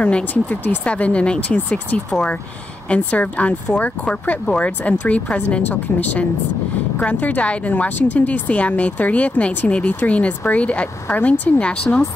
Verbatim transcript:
from nineteen fifty-seven to nineteen sixty-four and served on four corporate boards and three presidential commissions. Gruenther died in Washington, D C on May thirtieth, nineteen eighty-three and is buried at Arlington National